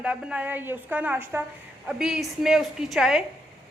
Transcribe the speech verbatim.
बनाया, ये उसका नाश्ता। अभी इसमें उसकी चाय